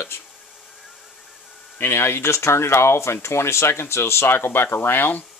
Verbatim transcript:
Anyhow, you just turn it off, and twenty seconds it'll cycle back around.